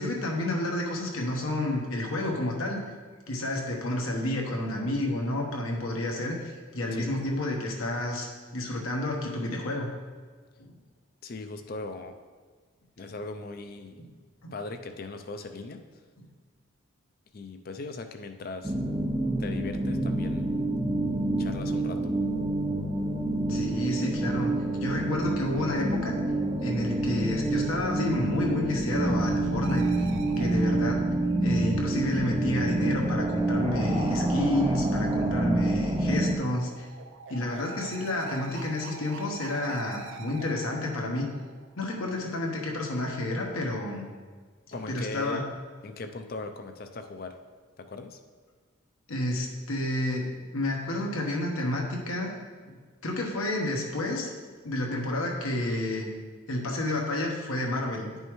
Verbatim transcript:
también hablar de cosas que no son el juego como tal. Quizás este, ponerse al día con un amigo, ¿no? También podría ser. Y al Sí. mismo tiempo de que estás disfrutando aquí tu videojuego. Sí, justo es algo muy padre que tienen los juegos en línea. Y pues sí, o sea que mientras te diviertes también charlas un rato. Sí, sí, claro. Yo recuerdo que hubo una época en el que yo estaba así muy, muy viciado al Fortnite, que de verdad, eh, inclusive le metía dinero para comprarme skins, para comprarme gestos. Y la verdad que sí, la temática en esos tiempos era muy interesante para mí. No recuerdo exactamente qué personaje era, pero, ¿Cómo en pero qué, estaba... en qué punto comenzaste a jugar? ¿Te acuerdas? Este, me acuerdo que había una temática, creo que fue después de la temporada que el pase de batalla fue de Marvel.